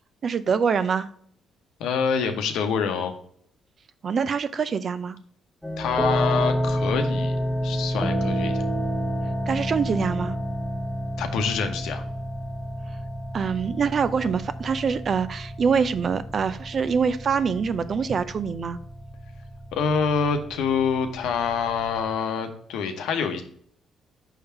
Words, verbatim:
那是德国人吗？呃，也不是德国人哦，哦，那他是科学家吗？他可以算科学家，他是政治家吗？他不是政治家，嗯，那他有过什么发？他是呃，因为什么呃，是因为发明什么东西而出名吗？呃，to 他对他有一